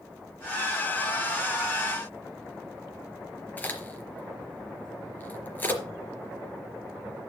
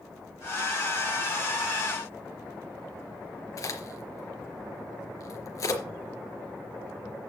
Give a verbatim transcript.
(no speech)